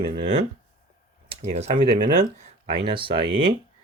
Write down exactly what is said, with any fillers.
그러면은 얘가 삼이 되면은 마이너스 i